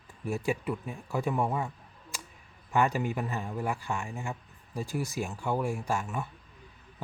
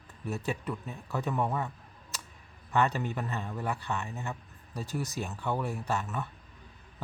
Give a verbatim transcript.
เหลือเจ็ดจุดเนี่ยเขาจะมองว่าพระจะมีปัญหาเวลาขายนะครับและชื่อเสียงเขาอะไรต่างๆเนาะ